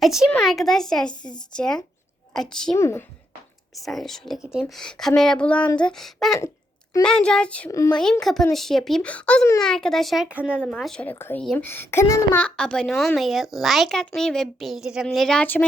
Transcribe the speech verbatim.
Açayım mı arkadaşlar sizce? Açayım mı? Bir saniye şöyle gideyim. Kamera bulandı. Ben bence açmayayım, kapanışı yapayım. O zaman arkadaşlar kanalıma şöyle koyayım. Kanalıma abone olmayı, like atmayı ve bildirimleri açmayı